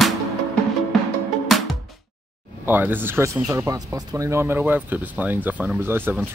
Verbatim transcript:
Hi, this is Chris from Solar Parts Plus twenty-nine Metal Wave. Cooper's Plains. Our phone number is oh seven